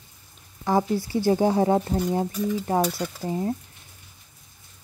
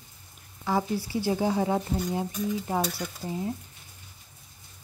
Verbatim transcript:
आप इसकी जगह हरा धनिया भी डाल सकते हैं।